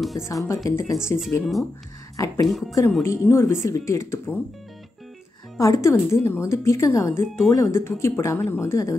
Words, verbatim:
நமக்கு சாம்பாருக்கு எந்த கன்சிஸ்டன்சி வேணுமோ ஆட் பண்ணி குக்கரை மூடி இன்னொரு விசில் விட்டு எடுத்துப்போம். இப்போ அடுத்து வந்து நம்ம வந்து பீர்க்கங்காய் வந்து தோலை வந்து தூக்கி போடாமல் நம்ம வந்து அதை